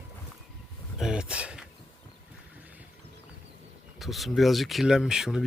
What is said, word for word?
Evet. Tosun birazcık kirlenmiş. Onu bir